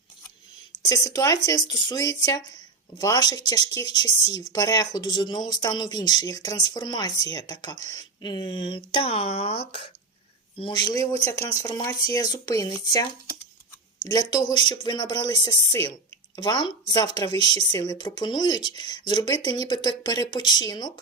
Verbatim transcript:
Ця ситуація стосується ваших тяжких часів, переходу з одного стану в інший, як трансформація така. М-м, так, можливо, ця трансформація зупиниться для того, щоб ви набралися сил. Вам завтра вищі сили пропонують зробити нібито як перепочинок